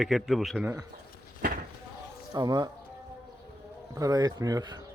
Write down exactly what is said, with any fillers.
Bereketli bu sene ama para etmiyor.